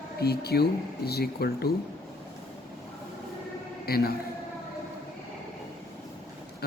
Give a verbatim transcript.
P Q is equal to N R.